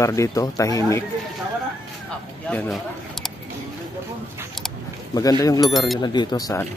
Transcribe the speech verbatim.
Dito, tahimik. Yan o. Maganda yung lugar nila dito sa